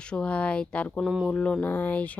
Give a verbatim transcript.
অসহায়, তার কোনো মূল্য নাই।